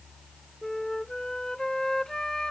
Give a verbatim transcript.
(no speech)